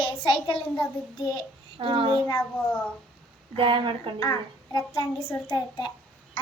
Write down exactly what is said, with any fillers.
Cycle ಇಂದ ಬಿದ್ದಿ ಇಲ್ಲಿ ನಾವು ಗಾಯ ಮಾಡ್ಕೊಂಡಿದ್ದೀವಿ, ರಕ್ತ ಹಂಗೆ ಸುರ್ತಾ ಇರುತ್ತೆ.